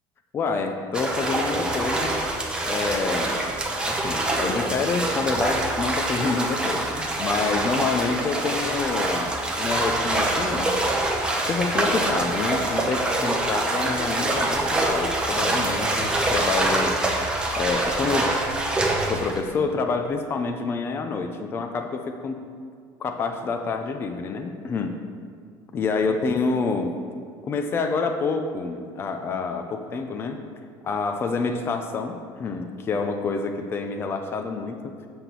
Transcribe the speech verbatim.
Uai, tô fazendo muita coisa. É, assim, tô de férias, na verdade, não tô fazendo muita coisa. Mas normalmente eu tenho minha rotina assim, você sempre você sabe, né? Não sei se no caso, normalmente é muito trabalho. Normalmente eu trabalho. É, como eu sou professor, eu trabalho principalmente de manhã e à noite. Então acaba que eu fico com, com a parte da tarde livre, né? E aí eu tenho. Comecei agora há pouco, há, há pouco tempo, né? A fazer meditação, que é uma coisa que tem me relaxado muito.